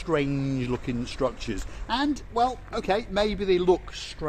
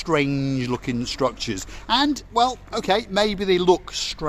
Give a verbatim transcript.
strange looking structures. And, well, okay, maybe they look strange